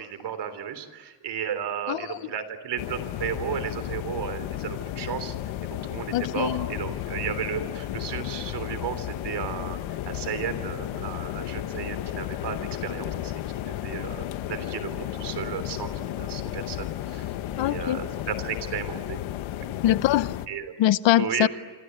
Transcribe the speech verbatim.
il est mort d'un virus et, heu, et donc il a Oh! attaqué les autres héros et les autres héros, heu, ils avaient aucune chance et donc tout le monde était mort OK. et donc il y avait le le seul survivant, c'était un un Saiyan, heu, un un jeune Saiyan qui n'avait pas d'expérience et qui devait, heu, naviguer le monde tout seul sans guide, sans personne Ah et heu, OK. c'était assez expérimenté. Le pauvre, Et heu, laisse pas oui. ça